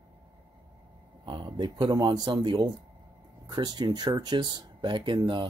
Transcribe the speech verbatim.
Uh, they put them on some of the old Christian churches back in the